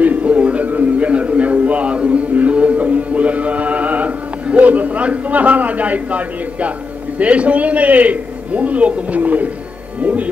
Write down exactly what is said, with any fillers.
ఓ ధృతరాష్ట్ర మహారాజా, ఇట్లాంటి యొక్క విశేషములనే మూడు లోకములు మూడు